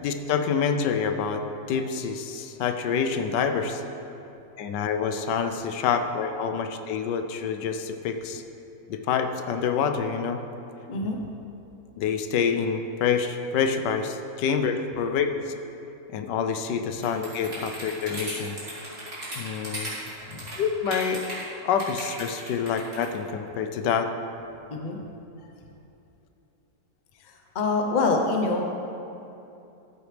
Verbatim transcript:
This documentary about deep sea saturation divers, and I was honestly shocked by how much they go through just to fix the pipes underwater, you know. They stay in press- pressurized chambers for weeks and only see the sun again after their mission. Mm. My office just feel like nothing compared to that. Uh, well, you know,